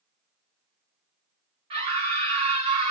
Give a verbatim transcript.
(no speech)